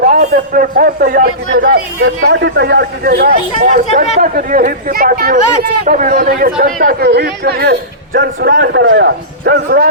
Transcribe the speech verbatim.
आप अपने फॉर्म तैयार कीजिएगा, एक पार्टी तैयार कीजिएगा और जनता के लिए हित की पार्टी होगी। तब इन्होंने ये जनता के हित के लिए जन सुराज बनाया। जन सुराज